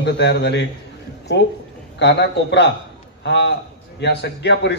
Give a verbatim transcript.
तयार झाले. खूप कानाकोपरा हा या सगळ्या परिस्थिती